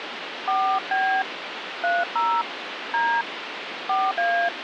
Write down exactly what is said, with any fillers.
(no speech)